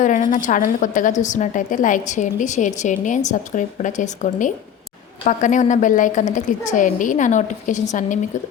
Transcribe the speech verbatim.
ఎవరైనా నా ఛానల్ని కొత్తగా చూస్తున్నట్టయితే లైక్ చేయండి, షేర్ చేయండి అండ్ సబ్స్క్రైబ్ కూడా చేసుకోండి. పక్కనే ఉన్న బెల్ ఐకాన్ అయితే క్లిక్ చేయండి. నా నోటిఫికేషన్స్ అన్నీ మీకు